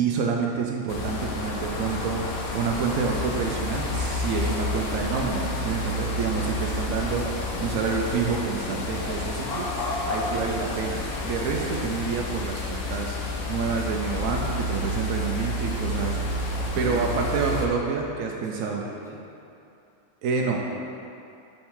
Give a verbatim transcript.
Y solamente es importante tener de pronto una cuenta de banco tradicional si es una cuenta de nómina. Entonces, digamos, si te están dando un salario fijo constante, entonces ahí te vale la pena. De resto, yo me iría por las cuentas nuevas de Neobanco que te ofrecen rendimiento y cosas así. Pero aparte de Bancolombia, ¿qué has pensado? Eh, no.